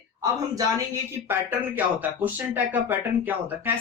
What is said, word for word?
अब हम जानेंगे कि पैटर्न क्या होता है, क्वेश्चन टैग का पैटर्न क्या होता है, कैसे